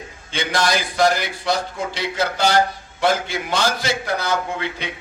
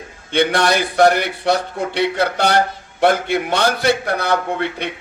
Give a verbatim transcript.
ये ना ही शारीरिक स्वास्थ्य को ठीक करता है बल्कि मानसिक तनाव को भी ठीक